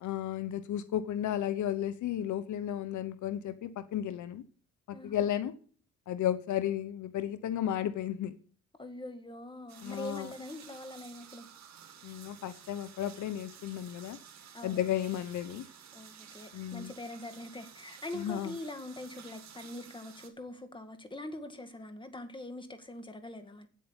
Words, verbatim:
ఆహ్, ఇంక చూసుకోకుండా అలాగే వదిలేసి లో ఫ్లేమ్‌లో ఉందనుకోని చెప్పి పక్కనకెళ్ళాను. హ్మ్. పక్కకెళ్ళాను. అది ఒకసారి విపరీతంగా మాడిపోయింది. అయ్యయ్యో! ఆ! మరేమనలేదా ఇంట్లో వాళ్ళనైనప్పుడు? హ్మ్. ఫస్ట్ టైమ్ అప్పుడప్పుడే నేర్చుకుంటున్నాను గదా! పెద్దగా అవునవును. ఏమనలేదు. ఓకే. హ్మ్. మంచి పేరెంట్ అట్లయితే. అండ్ ఇంకోటి ఆ! ఇలా ఉంటాయి చూడు లైక్ పన్నీర్ కావచ్చు, టోఫు కావచ్చు, ఇలాంటివి కూడా చేసేదానివా? దాంట్లో ఏ మిస్టేక్స్ ఏమి జరగలేదా మరి?